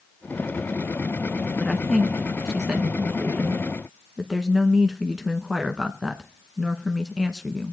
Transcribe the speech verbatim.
But I think, she said, that there's no need for you to inquire about that, nor for me to answer you.